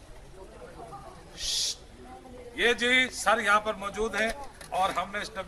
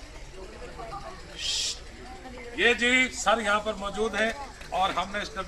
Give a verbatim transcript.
ये जी सर यहाँ पर मौजूद है और हमने